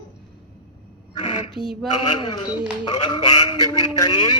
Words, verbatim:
Happy birthday.